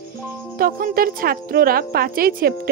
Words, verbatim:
তখন তার ছাত্ররা পাঁচই সেপ্টেম্বর